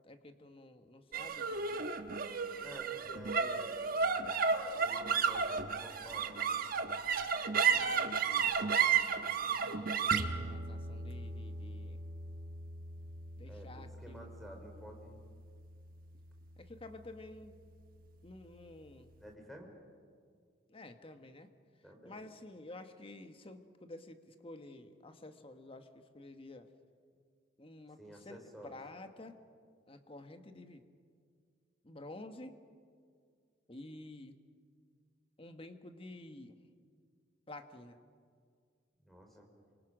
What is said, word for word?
Em pinto não, não sabe. Sensação de, de, de deixar. É, esquematizado, não pode. É que o cabelo também não, não. É de ferro? É, também, né? Também. Mas assim, eu acho que se eu pudesse escolher acessórios, eu acho que eu escolheria uma pulseira de prata. A corrente de bronze e um brinco de platina. Nossa,